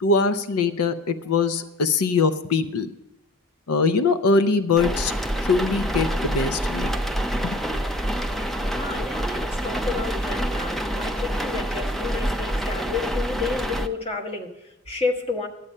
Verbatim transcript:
Two hours later, it was a sea of people. Uh, you know, early birds truly get the best view. Yeah, let me just talk about that. Uh, quickly, like, you know, students, like, start their their day before traveling. Shift one.